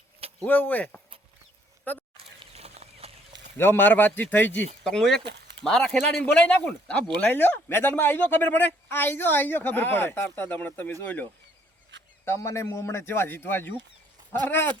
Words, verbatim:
ઓએ ઓએ જો માર વાતચીત થઈ ગઈ તો હું એક મારા ખેલાડીને બોલાવી નાખું ને હા બોલાવી લ્યો મેદાનમાં આવી જો ખબર પડે આવી જો આવી જો ખબર પડે તારતા દમણે તમે જોઈ લો તમને મોમણે જેવા જીતવા જ્યું અરે